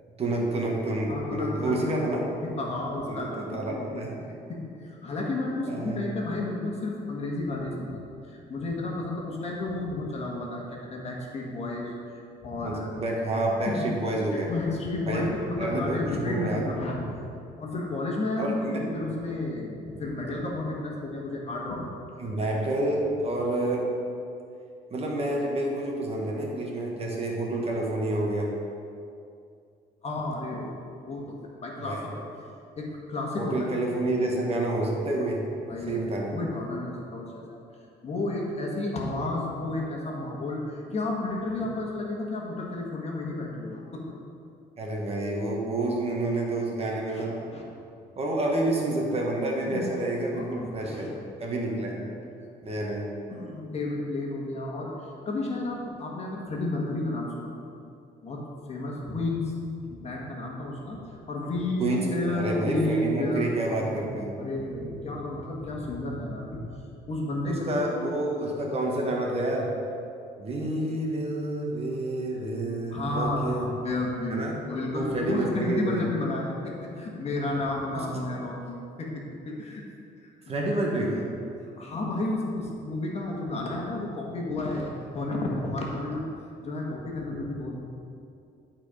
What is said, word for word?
तुनक-तुनक-तुनक-तुनक उसी का था ना? हाँ, उसी का। आता तारा है। हालाँकि मैंने उस फ्री टाइम पे भाई लगभग सिर्फ़ अंग्रेज़ी गाने ही सुने। मुझे इतना पसंद था, उस टाइम पे वो बहुत चला हुआ था, क्या कहते हैं, बैकस्ट्रीट बॉयज़ और अच्छा बैक हाँ, बैकस्ट्रीट बॉयज़ हो गए। बैकस्ट्रीट भाई बॉयज़ के मतलब मैंने तो गाने कुछ भी बहुत यार सुना मैंने। और फिर कॉलेज में आया और तो मैं फिर उसमें फिर मेटल का बहुत इंटरेस्ट हो गया मुझे, हार्ड रॉक। मेटल और मतलब मैं मेरे को जो पसंद है ना इंग्लिश में जैसे होटल कैलिफोर्निया हो गया। हाँ, अरे वो तो फिर भाई क्लासिक, भाई एक क्लासिक होटल गाना है। कैलिफोर्निया जैसा गाना हो सकता है कोई? भाई सही बता रहा हूँ। कोई गाना नहीं हो सकता उस जैसा। वो एक ऐसी आवाज, वो एक ऐसा माहौल कि आप लिटरली, आपको ऐसा लगेगा कि आप होटल कैलिफोर्निया में ही बैठे हो। अरे भाई वो वो उस- उन्होंने तो उस गाने में ना और वो अभी भी सुन सकता है बंदा अभी भी ऐसा रहेगा बिल्कुल फ्रेश है। अभी निकला है नया नया। डेविड ब्लेन हो गया, और कभी शायद आप आपने अगर फ्रेडी मर्क्यूरी का नाम सुना हो, बहुत फेमस क्वींस बैंड का नाम था उसका, और वी क्वींस अरे विल भाई बी फ्रेडी मर्क्यूरी देयर। क्या बात करते हो? अरे क्या मतलब, क्या सिंगर है यार, उस बंदे के उसका साथ। वो उसका कौन सा गाना था यार? We will we will rock you हाँ, मेरा है ना? बिल्कुल वो बिल्कुल, फ्रेडी वो उसने मर्क्यूरी हिंदी का था। वर्जन भी बनाया है। मेरा नाम नाम है रॉकी। Freddie Mercury. हाँ भाई, उस उस मूवी का जो गाना है ना, वो कॉपी हुआ है हॉलीवुड, हमारा बॉलीवुड जो है कॉपी करने में भी बहुत